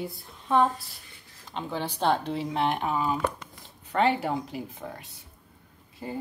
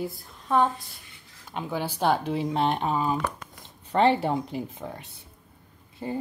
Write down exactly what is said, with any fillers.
It's hot. I'm gonna start doing my um fried dumpling first. Okay.